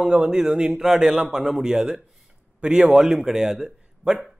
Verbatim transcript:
அவங்க வந்து இது வந்து இன்ட்ராடே எல்லாம் பண்ண முடியாது, பெரிய வால்யூம் கிடையாது. பட்